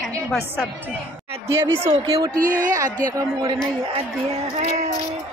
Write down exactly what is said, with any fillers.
बस सब आद्या भी सो के उठी है। आद्या का मोड़ नहीं है। आद्या है